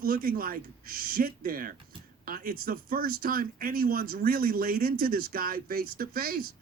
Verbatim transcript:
looking like shit there. Uh, it's the first time anyone's really laid into this guy face to face.